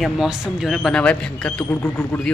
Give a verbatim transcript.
या मौसम जो है ना बना हुआ है भयंकर, तो गुड़ गुड़ गुड़ गुड़